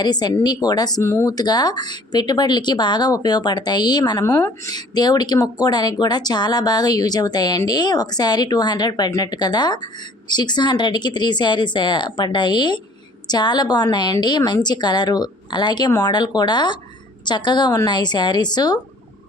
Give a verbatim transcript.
శారీస్ అన్నీ కూడా స్మూత్గా పెట్టుబడులకి బాగా ఉపయోగపడతాయి. మనము దేవుడికి మొక్కుకోవడానికి కూడా చాలా బాగా యూజ్ అవుతాయండి. ఒక శారీ టూ హండ్రెడ్ పడినట్టు కదా, సిక్స్ హండ్రెడ్కి త్రీ శారీస్ పడ్డాయి. చాలా బాగున్నాయండి, మంచి కలరు, అలాగే మోడల్ కూడా చక్కగా ఉన్నాయి శారీసు.